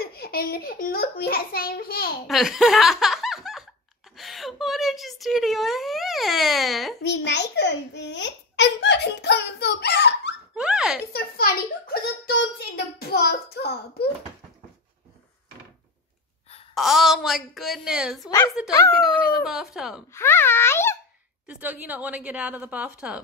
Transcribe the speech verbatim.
And, and look, we have the same hair. What did you do to your hair? We make over it. And, and come look. What? It's so funny because the dog's in the bathtub. Oh my goodness. What is the doggy doing in the bathtub? Hi. Does Doggy not want to get out of the bathtub?